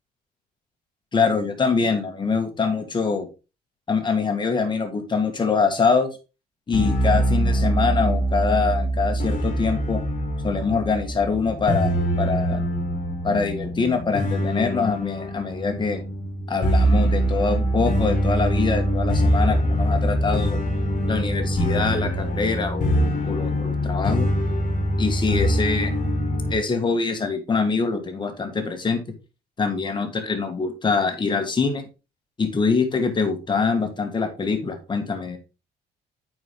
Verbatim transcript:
Claro, yo también. A mí me gusta mucho, a, a mis amigos y a mí nos gustan mucho los asados y cada fin de semana o cada, cada cierto tiempo solemos organizar uno para, para, para divertirnos, para entretenernos a, me- a medida que hablamos de todo un poco, de toda la vida, de toda la semana, cómo nos ha tratado la universidad, la carrera o, o los, o los trabajos. Y sí, ese, ese hobby de salir con amigos lo tengo bastante presente. También otra- eh, nos gusta ir al cine. Y tú dijiste que te gustaban bastante las películas. Cuéntame.